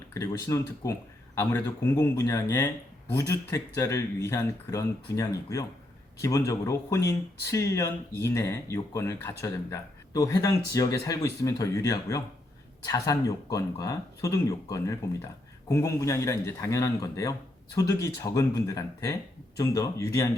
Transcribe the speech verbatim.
그리고 신혼특공, 아무래도 공공분양의 무주택자를 위한 그런 분양이고요. 기본적으로 혼인 칠 년 이내 요건을 갖춰야 됩니다. 또 해당 지역에 살고 있으면 더 유리하고요. 자산 요건과 소득 요건을 봅니다. 공공분양이란 이제 당연한 건데요. 소득이 적은 분들한테 좀 더 유리한